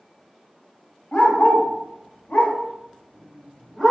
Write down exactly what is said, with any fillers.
(no speech)